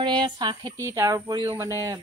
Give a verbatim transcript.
চাহ খেতি তাৰ উপৰিও মানে